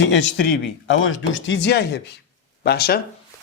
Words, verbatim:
سی ئێچ تری بی ئەوەش دوو شتی جیای هەبی باشە